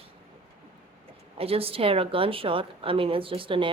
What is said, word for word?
I just hear a gunshot. I mean, it's just an air